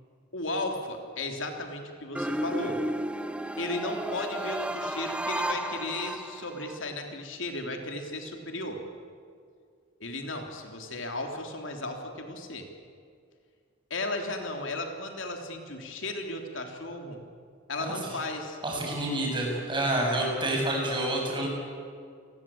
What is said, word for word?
O alfa é exatamente o que você falou. Ele não pode ver outro cheiro que ele vai querer sobressair naquele cheiro, ele vai querer ser superior. Ele não, se você é alfa, eu sou mais alfa que você. Ela já não, ela quando ela sente o cheiro de outro cachorro, ela não faz. Ela fica inibida. Ah, eu tenho cara de outro.